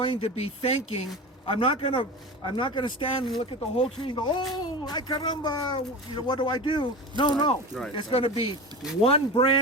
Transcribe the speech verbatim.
going to be thanking. I'm not gonna. I'm not gonna stand and look at the whole tree and go, "Oh, ay caramba! You know, what do I do?" No, right, no. Right, it's right. going to be one branch.